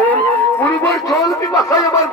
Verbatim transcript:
পূর্বের জল পিপাসায় আমার